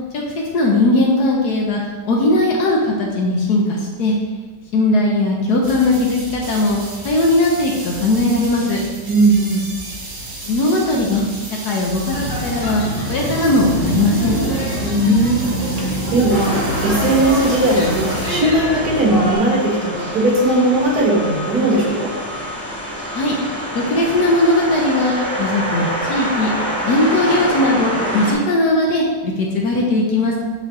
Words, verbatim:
直接の人間関係が補い合う形に進化して、信頼や共感の築き方も多様になっていくと考えられます。うん、物語が社会を動かす力はこれからもありません。うん、では エスエヌエス 時代は集団だけで学ばれてきた特別な物語はあるのでしょうか？はい、特別な物語は家族や地域、伝統行事など身近な場で受け継がれていきます。